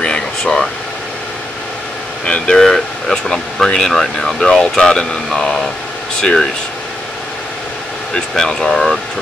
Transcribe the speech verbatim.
angle saw. And they're, that's what I'm bringing in right now. They're all tied in in uh, series. These panels are